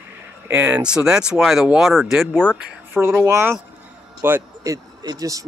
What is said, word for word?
And so that's why the water did work for a little while, but it, it just